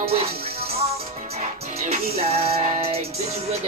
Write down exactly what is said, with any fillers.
with me. And we like, bitch, you what